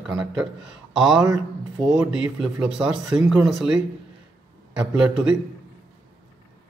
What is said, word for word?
connected. All four D flip-flops are synchronously applied to the